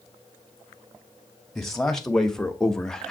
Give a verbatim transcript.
They slashed away for over